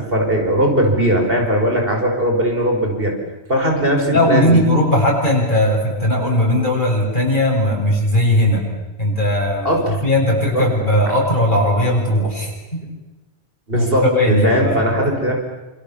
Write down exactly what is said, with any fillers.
فرق رتبه كبيره، فاهم؟ فانا بقول لك عايز اروح اوروبا لان رتبه كبيره، فراح هتلاقي نفسي لا، وكمان في نازل. اوروبا حتى انت في التنقل ما بين دوله للتانيه م- مش زي هنا. انت قطر. حرفيا انت بتركب بالظبط. قطر ولا عربيه بتروح. وفي بالظبط فوائد يعني. فاهم، فانا حاطط